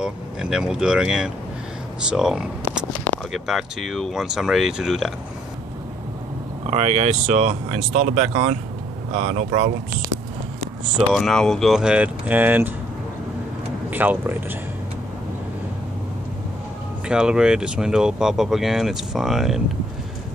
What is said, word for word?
and then we'll do it again. So I'll get back to you once I'm ready to do that. Alright guys, so I installed it back on, uh, no problems. So now we'll go ahead and calibrate it. Calibrate, this window will pop up again, it's fine.